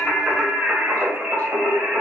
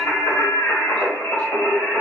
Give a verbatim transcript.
(no speech)